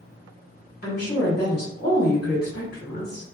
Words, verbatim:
I'm sure that is all you could expect from us.